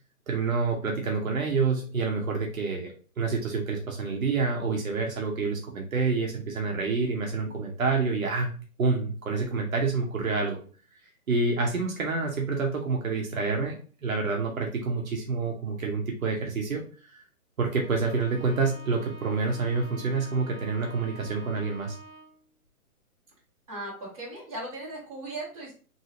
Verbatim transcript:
Termino platicando con ellos y a lo mejor de que una situación que les pasó en el día o viceversa, algo que yo les comenté y ellos empiezan a reír y me hacen un comentario y ah, pum, con ese comentario se me ocurrió algo. Y así más que nada, siempre trato como que de distraerme. La verdad no practico muchísimo como que algún tipo de ejercicio, porque pues al final de cuentas lo que por lo menos a mí me funciona es como que tener una comunicación con alguien más. Ah, pues qué bien, ya lo tienes descubierto y